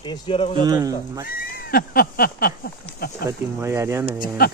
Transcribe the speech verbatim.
Test जरा कुछ आता है। पति मजा आ रहा है ना।